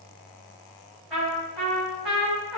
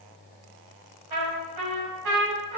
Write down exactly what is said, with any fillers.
(no speech)